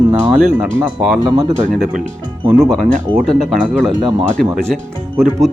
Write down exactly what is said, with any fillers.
നാലിൽ നടന്ന പാർലമെൻറ്റ് തെരഞ്ഞെടുപ്പിൽ മുൻപ് പറഞ്ഞ വോട്ടിൻ്റെ കണക്കുകളെല്ലാം മാറ്റിമറിച്ച് ഒരു പുതിയ